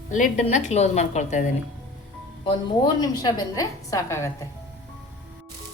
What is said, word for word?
ಲಿಡ್ಡನ್ನು close ಮಾಡ್ಕೊಳ್ತಾ ಇದ್ದೀನಿ. ಒಂದು ಮೂರು ನಿಮಿಷ ಬೆಂದರೆ ಸಾಕಾಗತ್ತೆ.